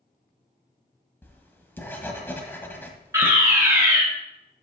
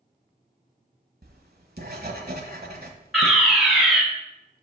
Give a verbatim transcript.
(no speech)